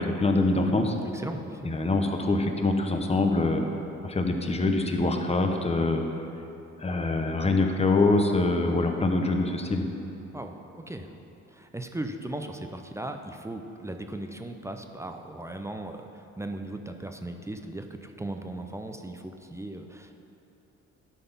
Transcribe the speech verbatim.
plein d'amis d'enfance. Excellent. Et euh, là, on se retrouve effectivement tous ensemble euh, à faire des petits jeux du style Warcraft, euh, euh, Reign of Chaos, euh, ou alors plein d'autres jeux de ce style. Waouh, ok. Est-ce que justement sur ces parties-là, il faut la déconnexion passe par vraiment, euh, même au niveau de ta personnalité, c'est-à-dire que tu retombes un peu en enfance et il faut qu'il y ait euh,